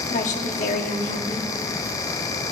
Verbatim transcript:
I should be very unhappy.